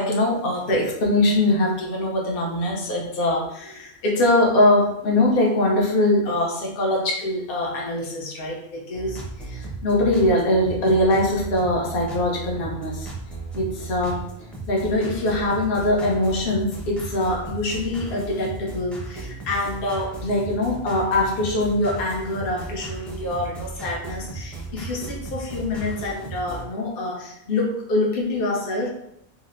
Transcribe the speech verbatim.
you know uh, the explanation you have given over the numbness, it's uh, it's a uh, you know like wonderful uh, psychological uh, analysis, right? Because nobody real, uh, realizes the psychological numbness. It's uh, like, you know if you're having other emotions, it's uh, usually uh, detectable. And uh, like, you know uh, after showing your anger, after showing your you know sadness, if you sit for a few minutes and uh, you know uh, look uh, look into yourself,